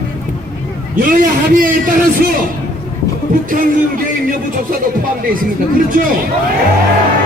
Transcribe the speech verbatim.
여야 합의에 따라서 북한 계획 여부 조사도 포함되어 있습니다. 그렇죠?